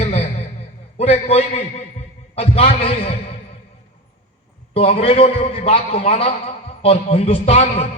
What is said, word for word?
उन्हें कोई भी अधिकार नहीं है। तो अंग्रेजों ने उनकी बात को माना और हिंदुस्तान में